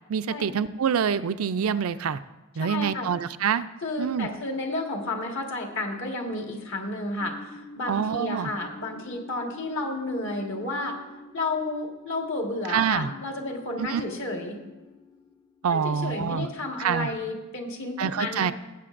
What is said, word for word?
มีใชสติทั้งค่ คู่เลย อุ๊ย ดีเยี่ยมเลยค่ะ แลใ้ชว่ยังไงค่ตะ ่อเหรอคะ? คือ แต่อืม คือในเรื่องของความไม่เข้าใจกัน ก็ยังมีอีกครั้งหนึ่งค่ะ บอ๋างทีอะค่อ ะ บางทีตอนที่เราเหนื่อย หรือว่าเรา เราเบื่อ คๆ ่อะ ะค่ะ เราจะเป็นคนอือฮนั่งึ เฉย ๆ อ๋อ นั่งเฉย ๆ ไม่ได้ทคำอะ่ะ ไรเป็นชิ้นเออ เข้เป็นอาัจ น ใจ